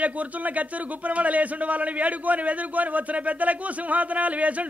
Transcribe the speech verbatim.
కూర్చున్న కచ్చరు గుప్పన వడలేసుండు వాళ్ళని వేడుకొని వెదురుకొని వచ్చిన పెద్దలకు సింహాసనాలు వేసుండు